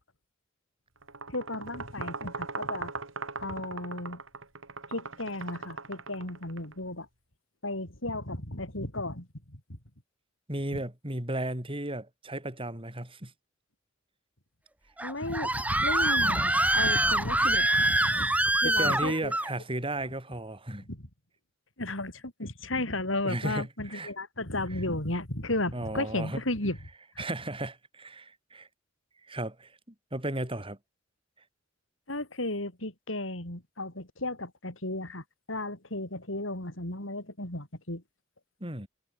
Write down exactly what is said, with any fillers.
คือตอนตั้งไฟใช่ไหมคะก็จะเอาพริกแกงอะค่ะพริกแกงสำเร็จรูปอะไปเคี่ยวกับกะทิก่อนมีแบบมีแบรนด์ที่แบบใช้ประจำไหมครับ ไม่ไม่มีอะเอาเป็นวัตถุดิบพริที่กแกงที่เราชอบแบบหาซื้อได้ก็พอ เราชอบใช่ค่ะเราแบบว่ามันจะมีร้านประจำอยู่เงี้ยคือแบบอ๋อ ก็เห็นก็คือหยิบ ครับแล้วเป็นไงต่อครับก็คือพริกแกงเอาไปเคี่ยวกับกะทิอะค่ะเวลาเทกะทิลงอะส่วนมากมันก็จะเป็นหัวกะทิอืม